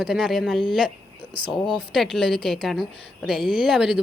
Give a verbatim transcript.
അപ്പോൾ തന്നെ അറിയാം നല്ല സോഫ്റ്റ് ആയിട്ടുള്ളൊരു കേക്കാണ്. അപ്പോൾ എല്ലാവരും ഇത്